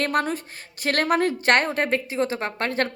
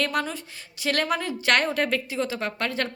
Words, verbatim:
মেয়ে মানুষ ছেলে মানুষ যায় ওটা ব্যক্তিগত ব্যাপার, যার